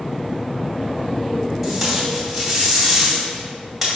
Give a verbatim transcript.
(no speech)